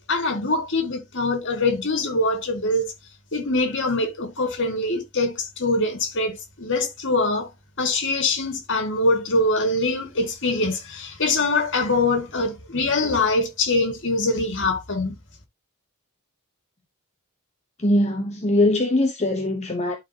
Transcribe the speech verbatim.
and advocate without a reduced water bills. It may be a make eco-friendly tech student spreads less through a persuasions and more through a lived experience. It's more about a real life change usually happen. Yeah, real change is rarely dramatic.